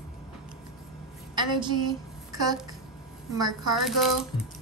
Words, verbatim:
Energy, Cook, Mercargo,